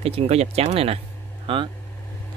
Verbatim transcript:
cái chân có vạch trắng này nè. Đó.